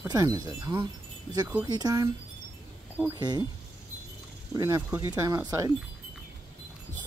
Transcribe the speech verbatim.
What time is it, huh? Is it cookie time? Okay. We're gonna have cookie time outside?